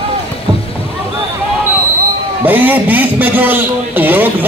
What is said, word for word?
भाई ये बीच में जो लोग